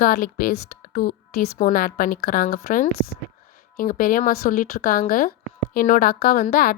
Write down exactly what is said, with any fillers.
Garlic paste two teaspoon add பண்ணிக்கிறாங்க friends. எங்கள் பெரியம்மா சொல்லிகிட்ருக்காங்க, என்னோடய அக்கா வந்து ஆட்